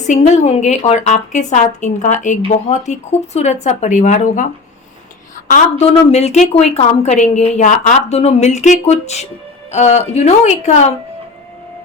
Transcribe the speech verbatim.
Single होंगे और आपके साथ इनका एक बहुत ही खूबसूरत सा परिवार होगा। आप दोनों मिलके कोई काम करेंगे या आप दोनों मिलके कुछ यू नो एक